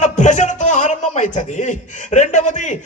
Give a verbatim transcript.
ప్రజలతో ఆరంభమవుతుంది. రెండవది